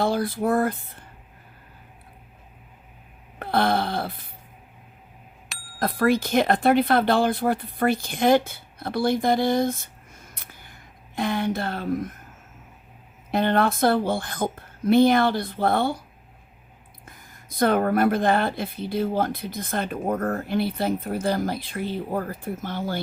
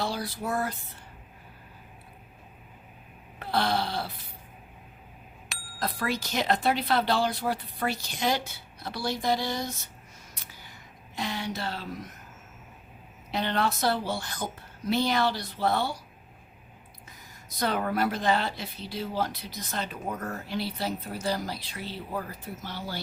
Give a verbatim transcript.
dollars worth. Uh, a free kit, a thirty-five dollars worth of free kit, I believe that is. And, um, and it also will help me out as well. So remember that if you do want to decide to order anything through them, make sure you order through my link.